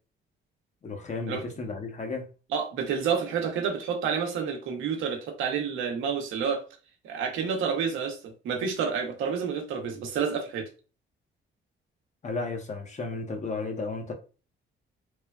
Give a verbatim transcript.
رخام بتسند عليه الحاجة. اه بتلزقه في الحيطه كده، بتحط عليه مثلا الكمبيوتر، تحط عليه ال- الماوس، اللي هو اكنه ترابيزه يا اسطى. مفيش تر... ترابيزه من غير ترابيزه، بس لازقه في الحيطه. آه لا يا اسطى، أنا مش فاهم اللي انت بتقول عليه ده، وانت